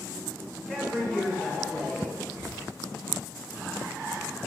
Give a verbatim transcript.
Every year that way.